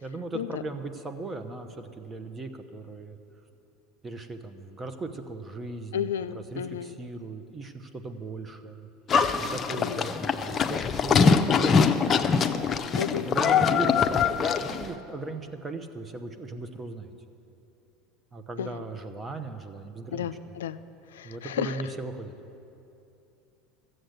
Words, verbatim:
Я думаю, вот эта Ну да. проблема быть собой, она всё-таки для людей, которые перешли там в городской цикл жизни, как Мгм, раз мгм. рефлексируют, ищут что-то большее. Ограниченное количество, вы себя оч очень быстро узнаете. А когда Мгм. желание, желание Да, безграничное, да. в этот уровень не все выходят.